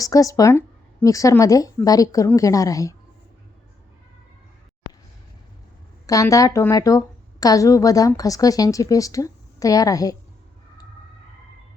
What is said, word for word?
खसखस पण मिक्सरमध्ये बारीक करून घेणार आहे. कांदा, टोमॅटो, काजू, बदाम, खसखस यांची पेस्ट तयार आहे.